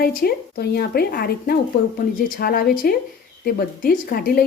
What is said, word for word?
થાય છે. તો અહીંયા આપણે આ રીતના ઉપર ઉપરની જે છાલ આવે છે તે બધી જ કાઢી લઈએ.